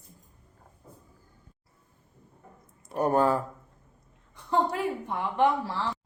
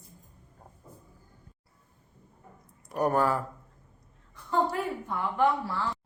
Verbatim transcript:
ও মা, ওরে বাবা, মা